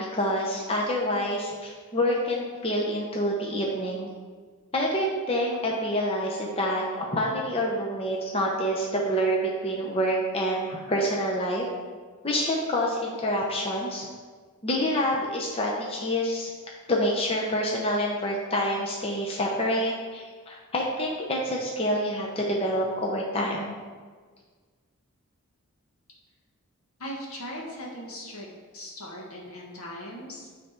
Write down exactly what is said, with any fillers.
because otherwise work can spill into the evening. Another thing I've realized is that family or roommates notice the blur between work and personal life, which can cause interruptions. Do you have strategies to make sure personal and work time stay separate? I think it's a skill you have to develop over time. I've tried setting strict start and end times,